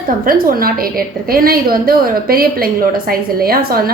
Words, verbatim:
Friends one not eight எடுத்திருக்கேன். ஏன்னா இது வந்து ஒரு பெரிய பிள்ளைங்களோட சைஸ் இல்லையா, ஸோ அதனால்